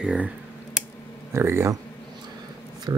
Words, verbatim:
here. There we go.